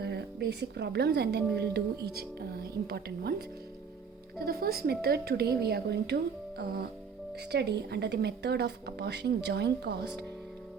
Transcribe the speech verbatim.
uh, basic problems, and then we will do each uh, important ones. So the first method today we are going to uh, study under the method of apportioning joint cost